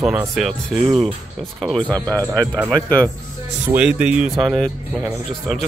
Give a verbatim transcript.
One on sale too. This colorway's not bad. I I like the suede they use on it. Man, I'm just I'm just